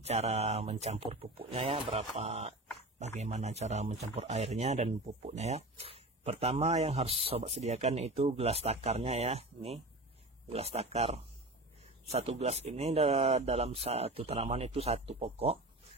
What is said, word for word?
cara mencampur pupuknya ya, berapa bagaimana cara mencampur airnya dan pupuknya ya. Pertama yang harus sobat sediakan itu gelas takarnya ya. Ini gelas takar. Satu gelas ini dalam satu tanaman itu satu pokok.